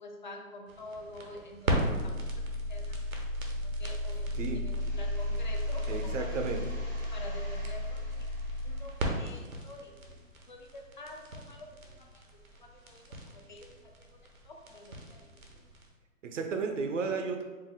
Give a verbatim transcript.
pues van con todo, entonces estamos porque obviamente sí. Tienen un plan concreto. Exactamente. Para defenderlo. Uno pequeño y no dices, ah, es malo que se llama, como que ellos están haciendo un enojo. Exactamente, igual hay otro.